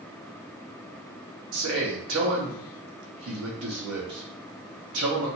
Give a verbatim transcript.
Say, tell him. He licked his lips. Tell him